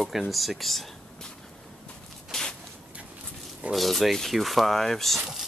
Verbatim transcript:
Broken six or those A Q fives.